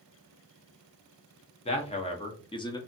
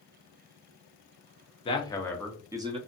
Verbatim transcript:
That, however, is an